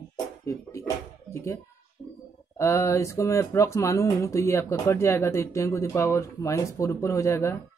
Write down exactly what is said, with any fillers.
Fifty, ठीक है। आ, इसको मैं अप्रॉक्स मानूँ तो ये आपका कट जाएगा, तो ten to the power minus four ऊपर हो जाएगा